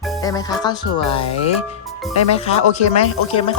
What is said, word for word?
ได้ไหมคะข้าวสวยได้ไหมคะโอเคไหมโอเคไหม